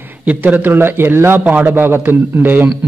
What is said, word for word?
ഇത്തരത്തിലുള്ള എല്ലാ പാഠഭാഗത്തിന്റെയും